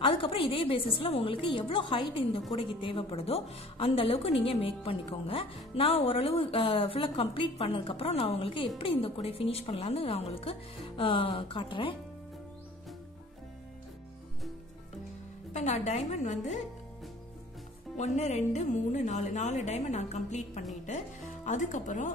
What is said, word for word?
அதுக்கப்புறம் இதே பேசிஸில் உங்களுக்கு எவ்வளோ ஹைட் இந்த கூடைக்கு தேவைப்படுதோ அந்த அளவுக்கு நீங்கள் மேக் பண்ணிக்கோங்க. நான் ஓரளவு ஃபுல்லாக கம்ப்ளீட் பண்ணதுக்கப்புறம் நான் உங்களுக்கு எப்படி இந்த கூடை ஃபினிஷ் பண்ணலான்னு நான் உங்களுக்கு காட்டுறேன். இப்போ நான் டைமண்ட் வந்து ஒன்று ரெண்டு மூணு நாலு நாலு டைமண்ட் நான் கம்ப்ளீட் பண்ணிட்டு அதுக்கப்புறம்